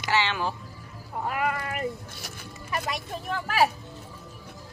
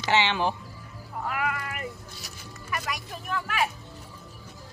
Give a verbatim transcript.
Cam một. Ôi, hai bạn cho nhau mày.